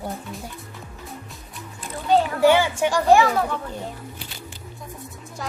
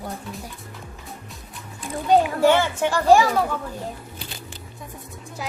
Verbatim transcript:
같은데. 내가 제가 배워 먹어볼게요.